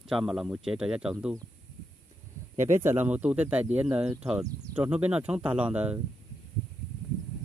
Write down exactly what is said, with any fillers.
cho mà là một chế cho chọn tu thì bây giờ là một tu tới tại điện là thọ cho nó bên nào trong tà lòn là